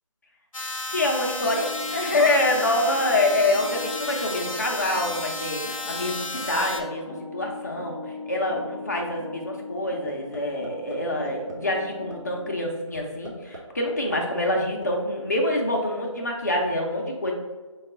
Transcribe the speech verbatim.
Sì, è una storia nova, eh, obviamente não vai ser o mesmo casal, não vai ser a mesma cidade, a mesma situação, ela não faz as mesmas coisas, eh, ela de agir como tão criancinha assim, porque não tem mais como ela agir, então, mesmo eles botando um monte de maquiagem nela, um monte de coisa.